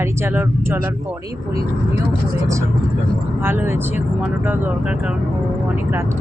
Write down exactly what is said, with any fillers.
গাড়ি চালার চলার পরেই পরি ঘুমিয়েও পড়েছে। ভালো হয়েছে, ঘুমানোটাও দরকার, কারণ ও অনেক রাত